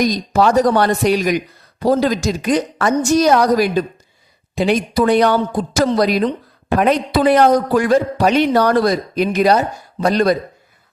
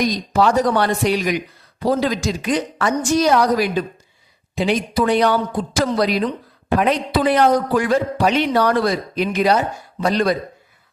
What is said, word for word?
பாதகமான செயல்கள் போன்றவற்றிற்கு அஞ்சியே ஆக வேண்டும். திணைத்துணையாம் குற்றம் வரினும் பனைத்துணையாக கொள்வர் பழி நாணுவர் என்கிறார் வள்ளுவர்.